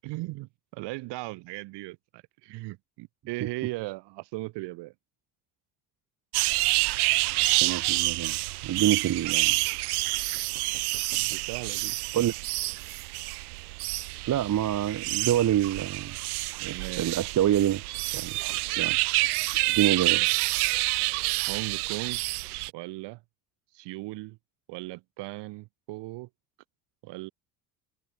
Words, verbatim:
ملهاش دعوة بالحاجات دي بس عادي. ايه هي عاصمة اليابان؟ سمعت الموضوع. اديني في ال دي سهلة دي. قول لي. لا، ما الدول ال- ماشي. الآسيوية دي مش يعني يعني اديني إجابة. هونج كونج ولا سيول ولا بانكوك ولا